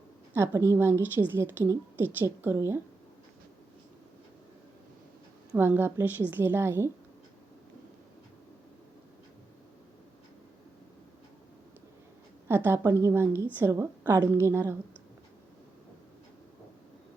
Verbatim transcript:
आपण ही वांगी शिजलेत की नाही ते चेक करूया. वांगं आपलं शिजलेलं आहे. आता आपण ही वांगी सर्व काढून घेणार आहोत.